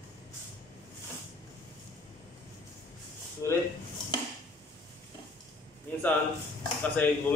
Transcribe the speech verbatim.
Sulit. Minsan kasi